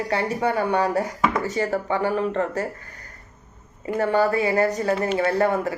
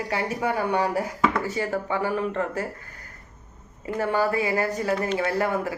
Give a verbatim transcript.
கண்டிப்பாக நம்ம அந்த விஷயத்தை பண்ணணுன்றது இந்த மாதிரி எனர்ஜிலேருந்து நீங்கள் வெளில வந்துருங்க.